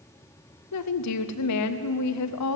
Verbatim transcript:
Nothing due to the man whom we have all